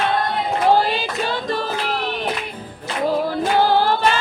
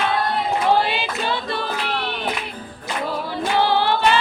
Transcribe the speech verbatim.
হয়েছো তুমি।